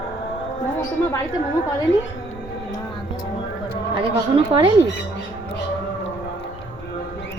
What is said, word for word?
মোমো তোমার বাড়িতে মোমো করেনি? আগে কখনো করেনি?